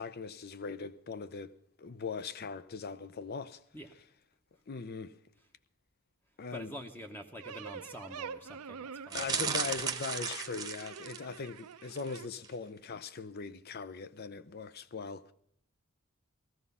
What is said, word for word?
protagonist is rated one of the worst characters out of the lot. Yeah. Mm-hmm. Um, but as long as you have enough, like, of an ensemble or something, that's fine. That is, that is true, yeah. It, I think as long as the supporting cast can really carry it, then it works well.